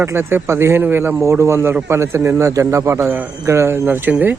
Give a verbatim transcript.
అట్లయితే పదిహేను వేల మూడు వందల రూపాయలు అయితే నిన్న జెండా పాట నడిచింది.